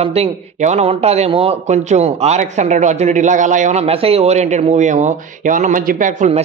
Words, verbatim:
something ఏమైనా ఉంటుందేమో, కొంచెం ఆర్ఎక్స్ హండ్రెడ్ అర్జున్ రెడ్డి ఇలాగ అలా ఏమైనా మెసేజ్ ఓరియంటెడ్ మూవీ ఏమో, ఏమన్నా మంచి ఇంపాక్ట్ఫుల్ మెసేజ్